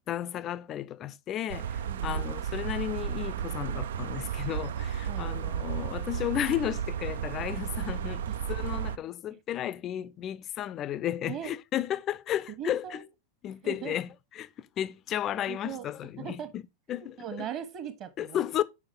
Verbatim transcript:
段差があったりとかして、あのそれなりにいい登山だったんですけど、あの私をガイドしてくれたガイドさん、普通のなんか薄っぺらいビ、ビーチサンダルで行ってて、めっちゃ笑いました、それに。もう慣れすぎちゃってます。そうそう